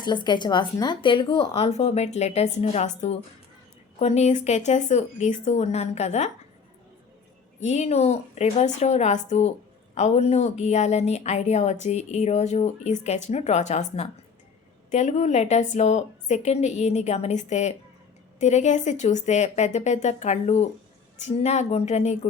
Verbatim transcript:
Sketch వాసన Telugu alphabet లెటర్స్ను రాస్తూ కొన్ని స్కెచెస్ గీస్తూ ఉన్నాను కదా. ఈను రివర్స్లో రాస్తూ అవును గీయాలని ఐడియా వచ్చి ఈరోజు ఈ స్కెచ్ను డ్రా చేస్తున్నా. తెలుగు లెటర్స్లో సెకండ్ ఈని గమనిస్తే తిరగేసి చూస్తే పెద్ద పెద్ద కళ్ళు, చిన్న గుండ్రని